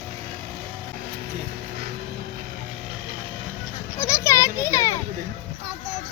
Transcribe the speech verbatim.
उधर क्या है?